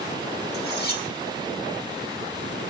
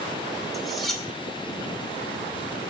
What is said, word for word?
(no speech)